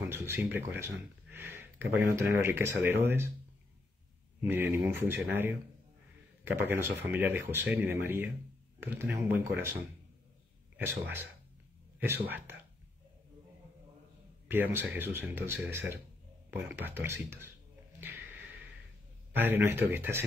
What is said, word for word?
con su simple corazón. Capaz que no tenés la riqueza de Herodes, ni de ningún funcionario. Capaz que no sos familiar de José ni de María, pero tenés un buen corazón. Eso basta. Eso basta. Pidamos a Jesús entonces de ser buenos pastorcitos. Padre nuestro que estás en